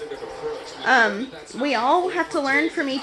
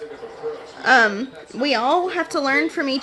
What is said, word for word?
Um, we all have to learn from each